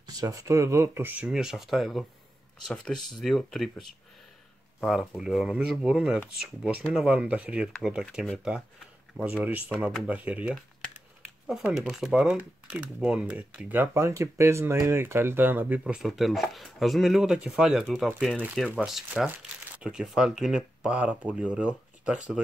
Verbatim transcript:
σε αυτό εδώ το σημείο, σε αυτά εδώ, σε αυτές τις δύο τρύπες. Πάρα πολύ ωραίο. Νομίζω μπορούμε να τις σκουμπώσουμε, να βάλουμε τα χέρια του πρώτα και μετά μας ορίσει το να μπουν τα χέρια. Θα φανεί προς το παρόν την κουμπώνουμε την κάπα, αν και παίζει να είναι καλύτερα να μπει προς το τέλος. Ας δούμε λίγο τα κεφάλια του, τα οποία είναι και βασικά. Το κεφάλι του είναι πάρα πολύ ωραίο. Κοιτάξτε εδώ.